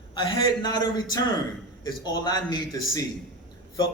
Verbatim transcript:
A head nod in return is all I need to see.